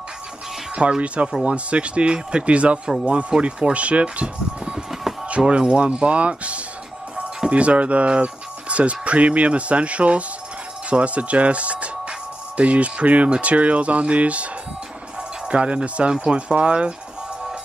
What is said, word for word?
Part retail for one sixty. Picked these up for one forty-four shipped. Jordan one box. These are the, it says premium essentials. So I suggest they use premium materials on these. Got in a seven point five.